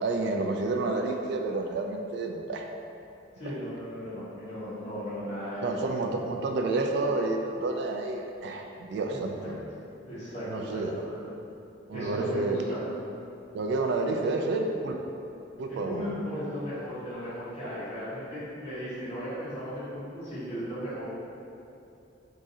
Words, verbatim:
Alguien lo considera una laringe, pero realmente... Sí, no, no, no, no, nada. No, son un montón, un montón de pellejos y tendones ahí. Dios santo. Exacto. No sé. Me parece lo que es una delicia, ¿eh? ¿Sí? Pulpo. Pulpo. Es lo mejor, de lo mejor que hay. Realmente me dice, no había pensado que un sitio es lo mejor.